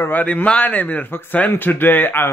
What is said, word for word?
Everybody, my name is Fox and today I'm